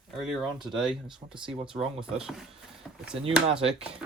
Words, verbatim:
earlier on today. I just want to see what's wrong with it. It's a pneumatic.